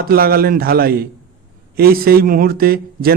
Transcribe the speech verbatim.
হাত লাগালেন ঢালাইয়ে। এই সেই মুহূর্তে যেন